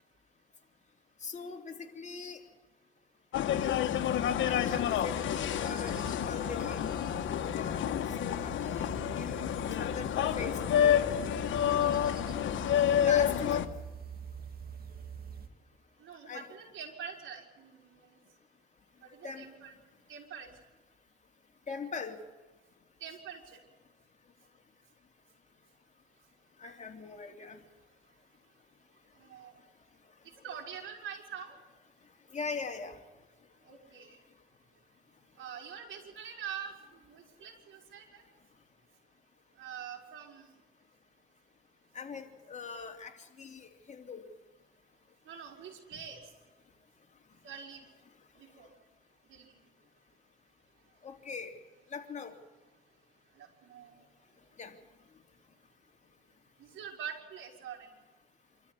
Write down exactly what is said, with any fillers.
So basically, No, I, what is the temperature? What is the tem- temper temperature? temple. Temperature. I have no idea. Uh, is it audible my sound? Yeah, yeah, yeah. Okay. Uh, you are basically uh, which place you said? Uh, from I'm Hin- uh, actually Hindu. no no which place you are lived before Delhi. Okay, Lucknow. Lucknow. Yeah. This is your birthplace or?